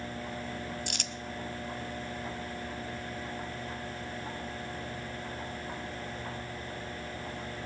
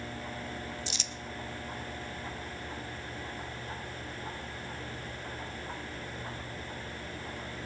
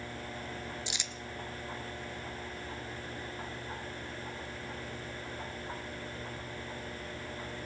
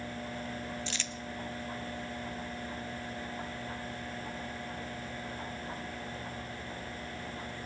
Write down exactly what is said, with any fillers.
(no speech)